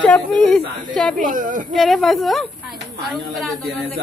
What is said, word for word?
Chapi, Chapi, ¿qué le pasó?